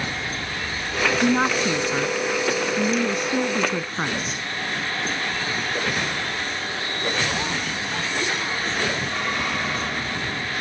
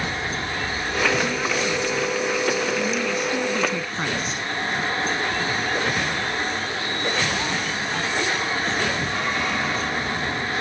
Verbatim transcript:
In that case, sir, the name will still be Toad Price.